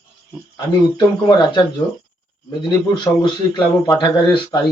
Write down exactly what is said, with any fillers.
আমি উত্তম কুমার আচার্য, মেদিনীপুর সংঘশ্রী ক্লাব ও পাঠাগারের স্থায়ী